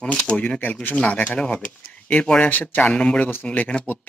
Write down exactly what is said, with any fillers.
কোনো প্রয়োজনীয় ক্যালকুলেশন না দেখালেও হবে। এরপরে আসে চার নম্বরের কোশ্চেনগুলো। এখানে প্রত্যেক